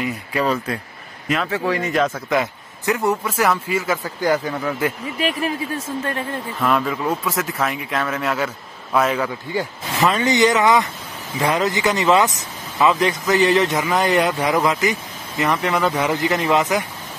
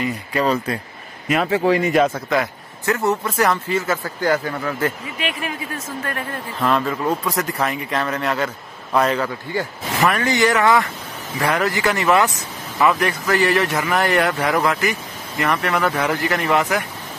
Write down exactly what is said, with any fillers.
क्या बोलते हैं, यहाँ पे कोई नहीं जा सकता है, सिर्फ ऊपर से हम फील कर सकते हैं ऐसे, मतलब दे, देखने में कितने सुंदर लग रहे थे। हाँ बिल्कुल, ऊपर से दिखाएंगे कैमरे में अगर आएगा तो, ठीक है। फाइनली ये रहा भैरव जी का निवास। आप देख सकते हो ये जो झरना है ये है भैरव घाटी, यहाँ पे मतलब भैरव जी का निवास है।